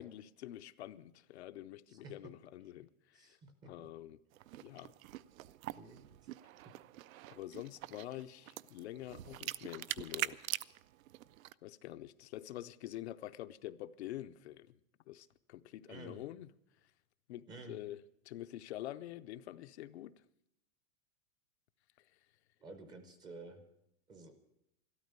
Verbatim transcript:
eigentlich ziemlich spannend. Ja, den möchte ich mir gerne noch ansehen. Ähm, ja. Aber sonst war ich länger auch nicht mehr im Kino. Ich weiß gar nicht. Das letzte, was ich gesehen habe, war, glaube ich, der Bob Dylan-Film. Das Complete Unknown mm. mit mm. äh, Timothée Chalamet. Den fand ich sehr gut. Oh, du kennst, äh, also